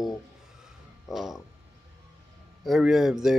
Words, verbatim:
uh, area there.